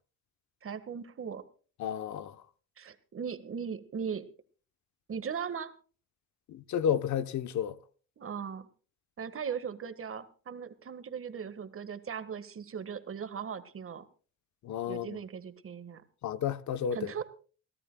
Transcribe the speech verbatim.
裁缝铺，啊，你你你你知道吗？这个我不太清楚。嗯，反正他有一首歌叫他们他们这个乐队有首歌叫《驾鹤西去》，我这我觉得好好听哦，有机会哦，你可以去听一下，好的，到时候我很特等一下。